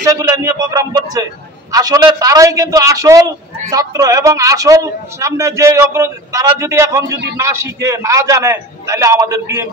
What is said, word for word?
সেগুলো নিয়ে প্রোগ্রাম করছে, আসলে তারাই কিন্তু আসল ছাত্র এবং আসল সামনে যে তারা যদি এখন যদি না শিখে না জানে তাহলে আমাদের বিএনপি